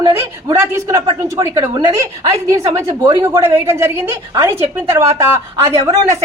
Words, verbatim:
ఉన్నది ఉడా తీసుకున్నప్పటి నుంచి కూడా ఇక్కడ ఉన్నది. అయితే దీనికి సంబంధించిన బోరింగ్ కూడా వేయడం జరిగింది అని చెప్పిన తర్వాత అది ఎవరో